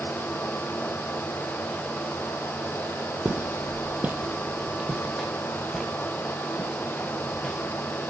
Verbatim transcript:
(no speech)